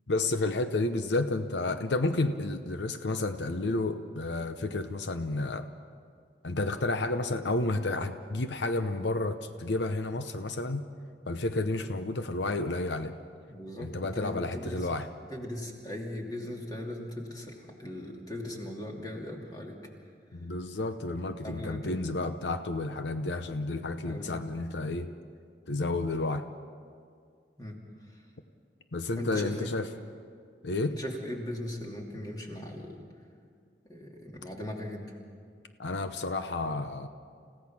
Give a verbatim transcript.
بس في الحته دي بالذات انت انت ممكن ال- الريسك مثلا تقلله بفكره مثلا، آه، انت هتخترع حاجه مثلا، او ما هت- هتجيب حاجه من بره تجيبها هنا مصر مثلا، فالفكره دي مش موجوده فالوعي قليل عليها. انت بالظبط، بقى انت تلعب لازم على حته تدرس الوعي. تدرس اي بيزنس بتاعي، لازم تدرس الح... ال... تدرس الموضوع جامد قوي حواليك بالظبط، بالماركتنج قبل ما كامبينز تبدا. بقى بتاعته بالحاجات دي، عشان دي الحاجات اللي بتساعد ان انت ايه، تزود الوعي. مم. بس انت انت شايف انت ايه؟ شايف انت ايه؟ شايف ايه البيزنس اللي ممكن يمشي مع ال... مع دماغك انت؟ انا بصراحه